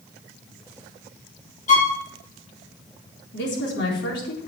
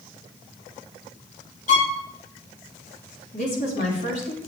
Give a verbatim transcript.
This was my first